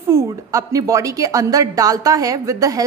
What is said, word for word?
food अपनी body के अंदर डालता है विद द हेल्प